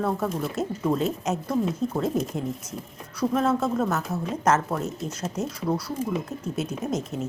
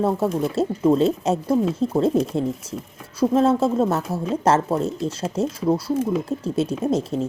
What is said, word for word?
লঙ্কাগুলোকে ডোলে একদম মিহি করে মেখে নিচ্ছি। শুকনো লঙ্কাগুলো মাখা হলে তারপরে এর সাথে রসুনগুলোকে টিপে টিপে মেখে নিচ্ছি।